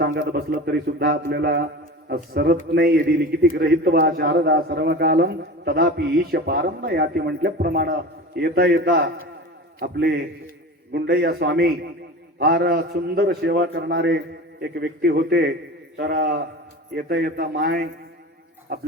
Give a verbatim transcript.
सांगत बसलं तरी सुद्धा आपल्याला सरत नाही. यदि लिखिती ग्रहित्वा शारदा सर्वकालम तदापि ईश पारम न याती म्हटल्याप्रमाणे येता येता आपले गुंडय्या स्वामी फार सुंदर सेवा करणारे एक व्यक्ती होते. तर येता येता माय